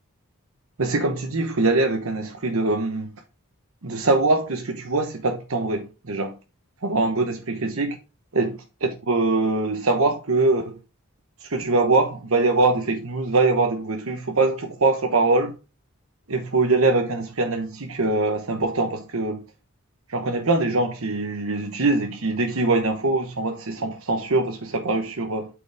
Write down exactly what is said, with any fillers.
Mais c'est comme tu dis, il faut y aller avec un esprit de, euh, de savoir que ce que tu vois, c'est pas tout le temps vrai, déjà. Il faut avoir un bon esprit critique et être, euh, savoir que ce que tu vas voir, va y avoir des fake news, va y avoir des mauvais trucs, faut pas tout croire sur parole. Et il faut y aller avec un esprit analytique euh, assez important parce que j'en connais plein des gens qui les utilisent et qui, dès qu'ils voient une info, sont en mode c'est cent pour cent sûr parce que ça a paru sur, euh,